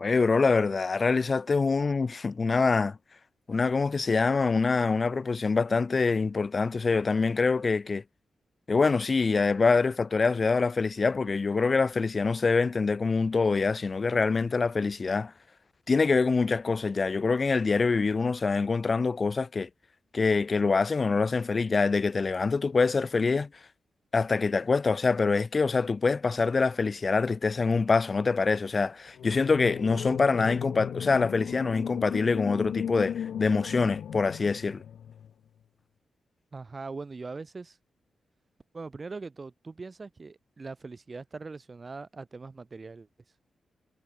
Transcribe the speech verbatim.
Oye, bro, la verdad, realizaste un, una, una, ¿cómo es que se llama? Una, una proposición bastante importante. O sea, yo también creo que, que, que bueno, sí, hay varios factores asociados a la felicidad, porque yo creo que la felicidad no se debe entender como un todo ya, sino que realmente la felicidad tiene que ver con muchas cosas ya. Yo creo que en el diario vivir uno se va encontrando cosas que, que, que lo hacen o no lo hacen feliz. Ya desde que te levantas tú puedes ser feliz hasta que te acuestas, o sea, pero es que, o sea, tú puedes pasar de la felicidad a la tristeza en un paso, ¿no te parece? O sea, yo siento que no son para nada incompatibles, o sea, la felicidad no es incompatible con otro tipo de, de emociones, por así decirlo. Ajá, bueno, yo a veces, bueno, primero que todo, ¿tú piensas que la felicidad está relacionada a temas materiales?